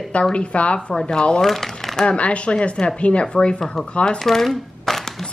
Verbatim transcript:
thirty-five for a dollar. Um, Ashley has to have peanut free for her classroom.